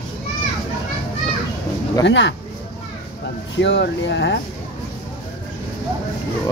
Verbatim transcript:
है ना, श्योर लिया है।